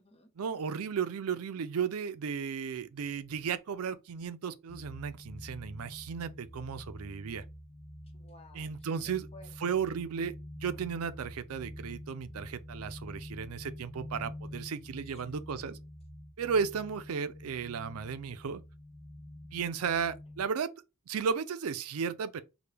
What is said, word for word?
Ujú. No, horrible, horrible, horrible. Yo de de de llegué a cobrar quinientos pesos en una quincena, imagínate cómo sobrevivía. Guau, qué Entonces, fue fuerte. horrible. Yo tenía una tarjeta de crédito, mi tarjeta la sobregiré en ese tiempo para poder seguirle llevando cosas, pero esta mujer, eh, la mamá de mi hijo, piensa la verdad, si lo ves desde cierta per